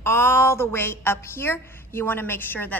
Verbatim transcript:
all the way up here. You wanna make sure that